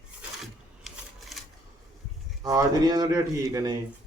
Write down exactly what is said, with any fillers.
ਹਾਜ਼ਰੀਆਂ ਤੁਹਾਡੀਆਂ ਠੀਕ ਨੇ।